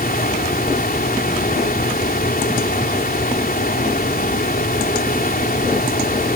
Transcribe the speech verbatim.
(no speech)